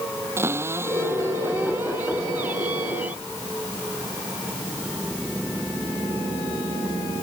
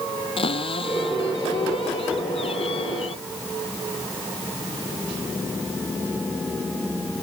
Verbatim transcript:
(no speech)